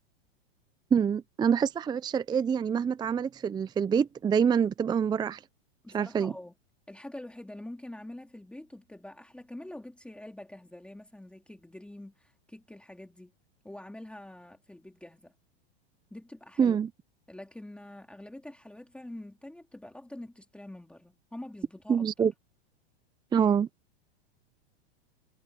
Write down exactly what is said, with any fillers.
إمم، أنا باحس الحلويات الشرقية دي يعني مهما اتعملت في ال في البيت دايمًا بتبقى من برّه أحلى، مش عارفة بصراحة ليه. اه، الحاجة الوحيدة اللي ممكن اعملها في البيت وبتبقى احلى كمان لو جبتي علبة جاهزة، اللي هي مثلا زي كيك دريم، كيك الحاجات دي، واعملها في البيت جاهزة، دي بتبقى حلوة. إمم، لكن آه، اغلبية الحلويات فعلا التانية بتبقى الافضل انك تشتريها من بره، هما بيظبطوها اكتر. بالضبط، آه.